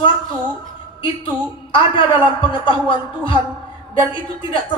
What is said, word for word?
Suatu itu ada dalam pengetahuan Tuhan dan itu tidak